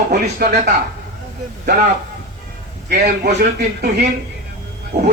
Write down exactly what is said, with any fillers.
বলিষ্ঠ নেতা জনাব কে এম বশিরউদ্দিন তুহিন